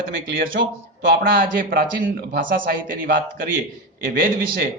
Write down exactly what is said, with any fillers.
તમે ક્લિયર છો? તો આપણા જે પ્રાચીન ભાષા સાહિત્યની વાત કરીએ એ વેદ વિશે